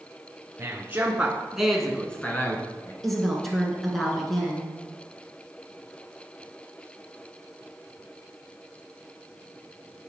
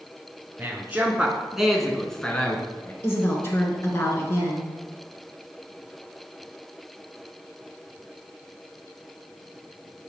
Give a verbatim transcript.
Now jump up, there's a good fellow. Isabel turned about again.